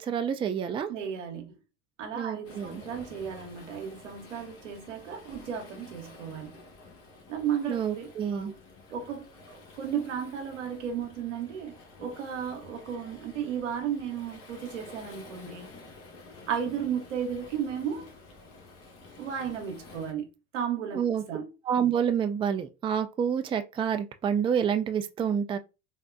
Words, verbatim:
సంవత్సరాలు చెయ్యాలా? చెయ్యాలి. అలా ఐదు ఓకే. సంవత్సరాలు చేయాలనమాట. ఐదు సంవత్సరాలు చేశాక ఉద్యాపన చేసుకోవాలి. ఆహ్, మంగళగిరి ఓకే. ఆ! ఒక కొన్ని ప్రాంతాల వారికేమవుతుందంటే, ఒక ఒక అంటే ఈ వారం నేను పూజ చేశాననుకోండి, ఐదుగురు ముత్తైదులకి మేము వాయినం ఇచ్చుకోవాలి. తాంబూలం ఓకే. ఇస్తాం. తాంబూలం ఇవ్వాలి. ఆకు, చెక్క, అరటిపండు ఇలాంటివి ఇస్తూ ఉంటారు.